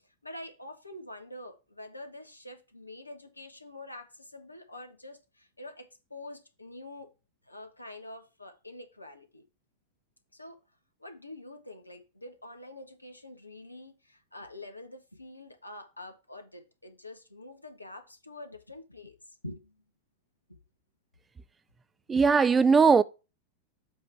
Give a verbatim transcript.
But I often wonder whether this shift made education more accessible or just, you know, exposed new uh, kind of uh, inequality. So, what do you think? Like, did online education really uh, level the field uh, up, or did it just move the gaps to a different place? Yeah, you know.